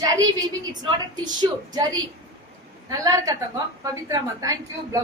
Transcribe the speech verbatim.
Jari weaving, it's not a tissue. Jari. Nalla irukka thangam. Pavitra ma, thank you.